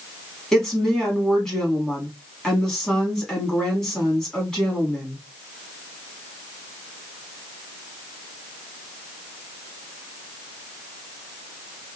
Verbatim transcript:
Its men were gentlemen, and the sons and grandsons of gentlemen.